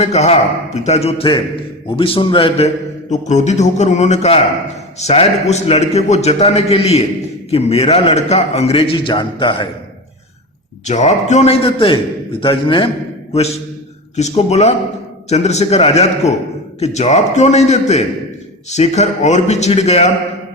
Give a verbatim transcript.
कहा, पिता जो थे वो भी सुन रहे थे, तो क्रोधित होकर उन्होंने कहा, शायद उस लड़के को जताने के लिए कि मेरा लड़का अंग्रेजी जानता है। जवाब क्यों नहीं देते? पिताजी ने किसको बोला? चंद्रशेखर आजाद को, कि जवाब क्यों नहीं देते? शेखर और भी चिढ़ गया